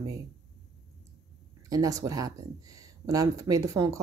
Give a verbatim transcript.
me. And that's what happened. When I made the phone call